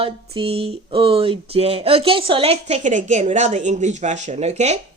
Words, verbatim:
D O J. Okay, so let's take it again without the English version, okay?